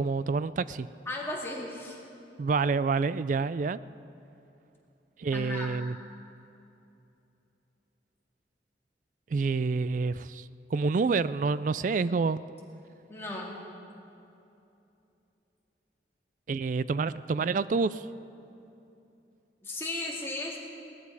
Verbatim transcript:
como tomar un taxi. Algo así. Vale, vale, ya, ya. Eh, eh, como un Uber, no, no sé, es como... No. Eh, tomar, tomar el autobús. Sí, sí.